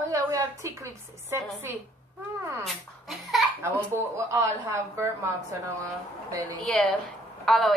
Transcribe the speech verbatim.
Oh yeah, we have thick lips, sexy. Mm. Mm. And we all have birthmarks on our belly. Yeah, all our